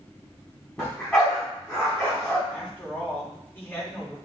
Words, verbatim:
After all, he had no